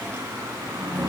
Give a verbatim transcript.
(no speech)